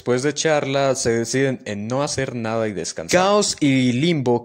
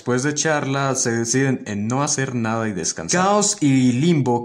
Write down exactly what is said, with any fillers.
Después de charla, se deciden en no hacer nada y descansar. Caos y Limbo